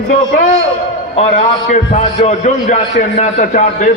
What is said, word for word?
को और आपके साथ जो जुन जातीय अन्याचार